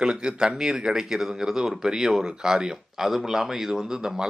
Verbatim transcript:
மக்களுக்கு தண்ணீர் கிடைக்கிறதுங்கிறது ஒரு பெரிய ஒரு காரியம். அதுவும் இல்லாமல் இது வந்து இந்த மழை